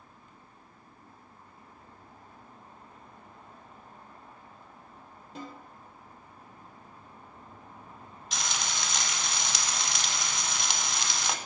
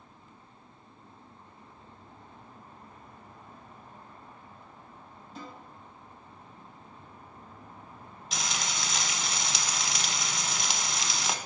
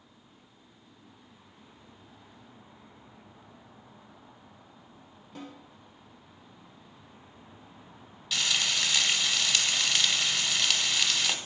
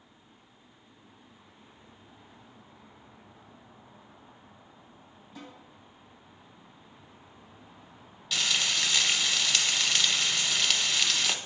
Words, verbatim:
(no speech)